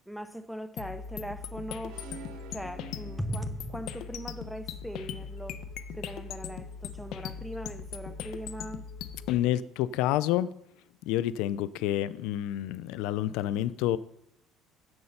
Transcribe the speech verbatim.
Ma secondo te il telefono, cioè, mh, qua- quanto prima dovrai spegnerlo prima di andare a letto? Cioè un'ora prima, mezz'ora prima? Nel tuo caso, io ritengo che, mhmm, l'allontanamento